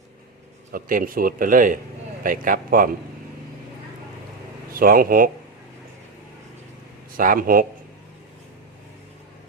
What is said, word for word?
เอาเต็มสูตรไปเลยไปกลับพร้อมสองหกสามหก